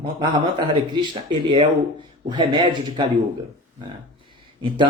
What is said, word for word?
Mahamanta Hare Krishna, ele é o, o remédio de Kali Yuga, né? Então,